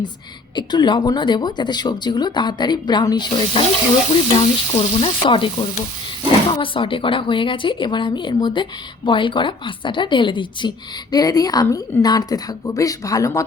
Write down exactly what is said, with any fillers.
একটু লবণও দেবো যাতে সবজিগুলো তাড়াতাড়ি ব্রাউনিশ হয়ে যায়। পুরোপুরি ব্রাউনিশ করবো না, সটে করব। দেখো আমার সটে করা হয়ে গেছে। এবার আমি এর মধ্যে বয়েল করা পাস্তাটা ঢেলে দিচ্ছি। ঢেলে দিয়ে আমি নাড়তে থাকবো বেশ ভালো মতো।